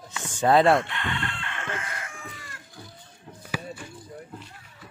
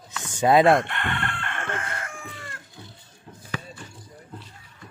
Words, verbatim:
Side out.